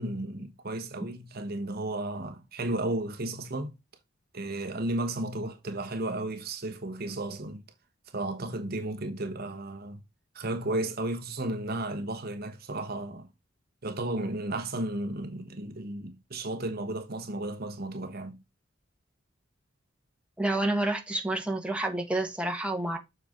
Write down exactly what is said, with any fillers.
مم، كويس قوي. قال لي ان هو حلو قوي ورخيص اصلا. إيه، قال لي مرسى مطروح بتبقى حلوة قوي في الصيف ورخيصة اصلا. فاعتقد دي ممكن تبقى خيار كويس قوي، خصوصا انها البحر هناك بصراحة يعتبر من احسن ال- ال- الشواطئ الموجودة في مصر، موجودة في مرسى مطروح يعني. لو انا ما روحتش مرسى مطروح قبل كده الصراحة، وما